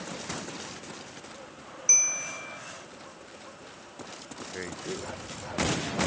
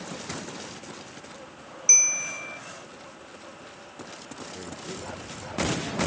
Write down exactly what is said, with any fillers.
Very good.